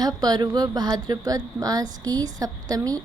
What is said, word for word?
यह पर्व भाद्रपद मास की सप्तमी